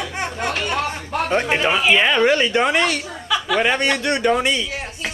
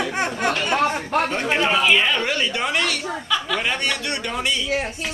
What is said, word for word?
Oh, don't, yeah, really, don't eat. Whatever you do, don't eat.